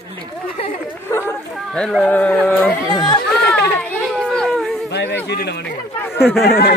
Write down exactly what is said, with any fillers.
Hello. Bye bye, Judy naman.